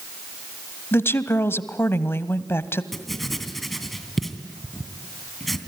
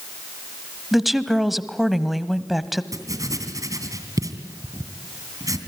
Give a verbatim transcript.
The two girls accordingly went back to